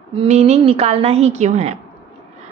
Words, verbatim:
Meaning निकालना ही क्यों है।